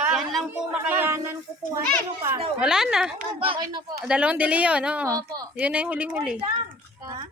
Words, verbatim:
Yan lang po makayanan ko po. Ano pa? Wala na. Dalawang dili yun, oo. Yun na yung huling-huli.